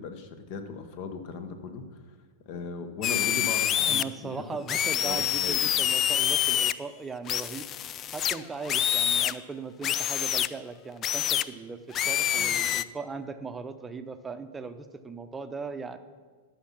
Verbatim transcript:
بقى الشركات والافراد والكلام ده كله. آه وانا اوريدي بعرف. انا الصراحه بشجعك جدا جدا، ما شاء الله في الالقاء يعني رهيب. حتى انت عارف يعني انا كل ما تقول في حاجه بلجأ لك يعني، فانت في ال- في الشرح والالقاء عندك مهارات رهيبه، فانت لو دوست في الموضوع ده يعني